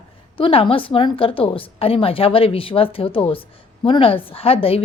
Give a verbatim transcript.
तू नामस्मरण करतोस आणि माझ्यावर विश्वास ठेवतोस, म्हणूनच हा दैवी